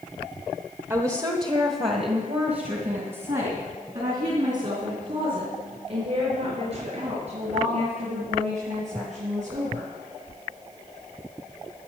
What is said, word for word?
I was so terrified and horror-stricken at the sight that I hid myself in a closet and dared not venture out till long after the bloody transaction was over.